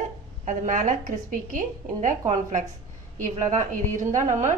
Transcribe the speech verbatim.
அது மேலே கிறிஸ்பிக்கு இந்த கார்ன்ஃப்ளெக்ஸ் இவ்வளோ தான். இது இருந்தால் நம்ம